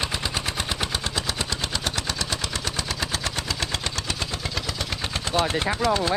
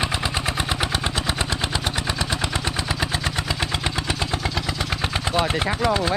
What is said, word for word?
ก็จะชักล่องไว้